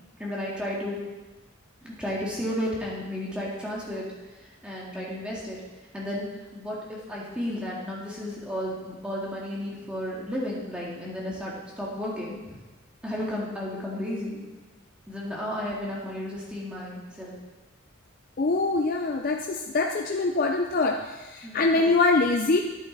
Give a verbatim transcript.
And when I try to try to save it and maybe try to transfer it and try to invest it, and then what if I feel that now this is all all the money I need for living, like, and then I start stop working, I become I become lazy. Then now I have enough money to sustain myself. Oh, yeah, that's a, that's such an important thought. And when you are lazy,